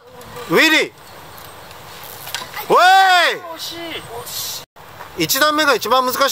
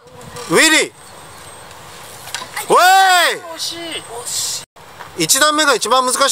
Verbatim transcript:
Willy! おい！いち段目が一番難しい。